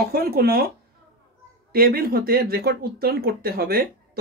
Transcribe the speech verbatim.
যখন কোনো টেবিল হতে রেকর্ড উত্তোলন করতে হবে